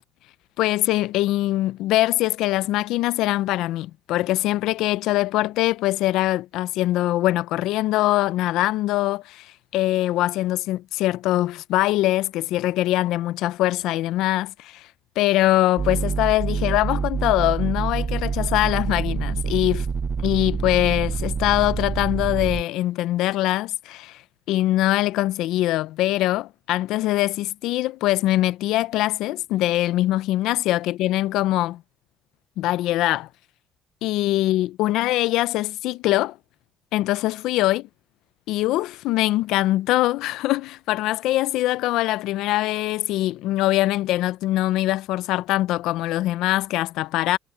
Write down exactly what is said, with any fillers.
Pues eh, en ver si es que las máquinas eran para mí, porque siempre que he hecho deporte, pues era haciendo, bueno, corriendo, nadando, eh, o haciendo ci- ciertos bailes que sí requerían de mucha fuerza y demás. Pero pues esta vez dije, vamos con todo, no hay que rechazar a las máquinas. Y, f- y pues he estado tratando de entenderlas y no lo he conseguido, pero antes de desistir, pues me metí a clases del mismo gimnasio que tienen como variedad. Y una de ellas es ciclo, entonces fui hoy y uff, me encantó. Por más que haya sido como la primera vez y obviamente no, no me iba a esforzar tanto como los demás que hasta paraba.